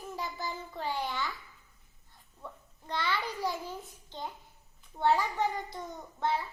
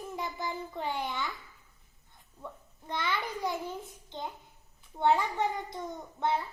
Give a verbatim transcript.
ಬಂದ್ ಕೊಳೆಯ ಗಾಡಿ ಲಗೇಜ್ಗೆ ಒಳಗ್ ಬರುತ್ತು